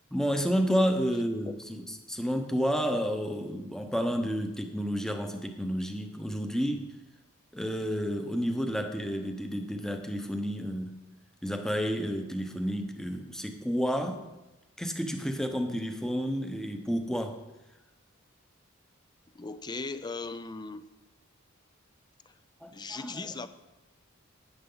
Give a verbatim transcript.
Bon, et selon toi, euh, se- selon toi, euh, en parlant de technologie, avancée technologique, aujourd'hui, euh, au niveau de la, té- de, de- de- de la téléphonie, euh, des appareils euh, téléphoniques, euh, c'est quoi? Qu'est-ce que tu préfères comme téléphone et pourquoi? Ok. euh, j'utilise la,